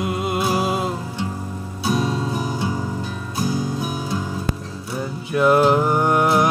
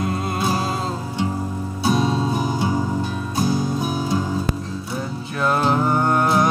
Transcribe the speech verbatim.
And then just